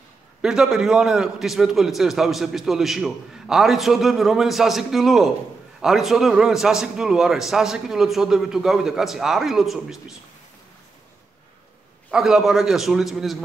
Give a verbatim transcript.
პირდაპირ იოანე ღვთისმეტყველი წერს თავის ეპისტოლეშიო, არ იცოდები რომელიც სასიკვდილოა, არ იცოდები რომელიც სასიკვდილო არ არის, სასიკვდილო ცოდები თუ გავიდა კაცი არ ილოცო მისთვის. აქ ლაპარაკია სული წმინდის